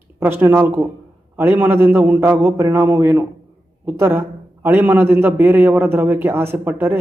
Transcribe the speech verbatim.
ಪ್ರಶ್ನೆ ನಾಲ್ಕು. ಅಳಿಮನದಿಂದ ಉಂಟಾಗುವ ಪರಿಣಾಮವೇನು? ಉತ್ತರ: ಅಳಿಮನದಿಂದ ಬೇರೆಯವರ ದ್ರವ್ಯಕ್ಕೆ ಆಸೆ ಪಟ್ಟರೆ